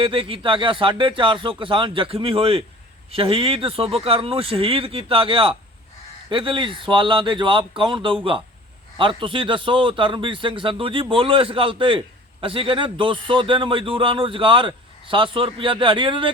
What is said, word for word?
ਤੇ ਕੀਤਾ ਗਿਆ। साढ़े चार सौ किसान ਜ਼ਖਮੀ ਹੋਏ। शहीद सुभकरण ਨੂੰ शहीद ਕੀਤਾ ਗਿਆ। ਇਹਦੇ ਲਈ ਸਵਾਲਾਂ ਦੇ ਜਵਾਬ ਕੌਣ ਦਊਗਾ? ਔਰ ਤੁਸੀਂ ਦੱਸੋ ਤਰਨਵੀਰ ਸਿੰਘ ਸੰਧੂ ਜੀ, ਬੋਲੋ ਇਸ ਗੱਲ ਤੇ। ਅਸੀਂ ਕਹਿੰਦੇ ਦੋ सौ दिन ਮਜ਼ਦੂਰਾਂ ਨੂੰ ਰੁਜ਼ਗਾਰ, सात सौ रुपया दिहाड़ी।